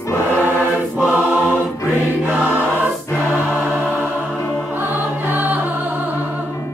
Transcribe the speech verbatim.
Words won't bring us